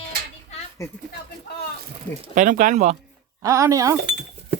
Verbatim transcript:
สวัสดีครับเจ้าเป็นพ่อไปน้ำกันบ่เอาเอานี่เอา